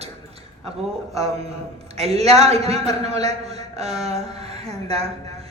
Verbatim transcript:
അപ്പോൾ എല്ലാ ഇപ്പം ഈ പറഞ്ഞ പോലെ എന്താ